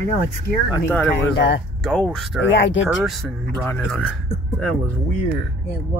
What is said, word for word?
I know, it scared I me. I thought kinda. It was a ghost or yeah, a person running. That was weird. It was.